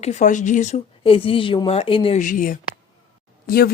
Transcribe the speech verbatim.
que foge disso exige uma energia. E eu